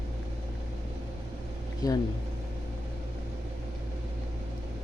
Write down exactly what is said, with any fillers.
Yan.